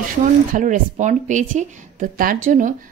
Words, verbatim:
ভীষণ ভালো রেসপন্ড পেয়েছি। তো তার জন্য